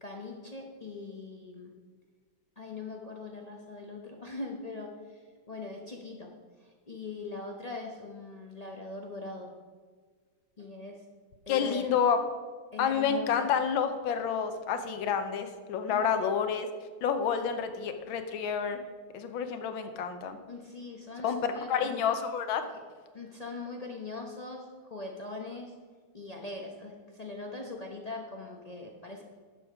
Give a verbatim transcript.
caniche y... Ay, no me acuerdo la raza del otro, pero bueno, es chiquito. Y la otra es un labrador dorado. Y es... Qué es lindo. Es a mí me encantan los perros así grandes, los labradores, los golden retriever. Eso, por ejemplo, me encanta. Sí, son... Son perros cariñosos, ¿verdad? Son muy cariñosos, juguetones y alegres. Se le nota en su carita como que parece